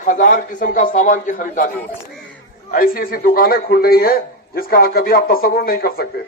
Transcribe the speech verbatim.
हजार किस्म का सामान की खरीदारी हो रही है। ऐसी ऐसी दुकानें खुल रही हैं जिसका कभी आप तस्वुर नहीं कर सकते।